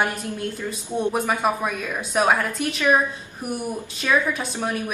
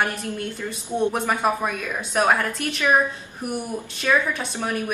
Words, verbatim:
using me through school was my sophomore year. So I had a teacher who shared her testimony with